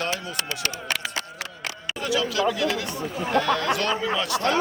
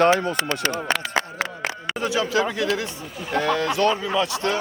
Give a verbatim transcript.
Daim olsun başarılı. Hocam tebrik ederiz. Ee, zor bir maçtı.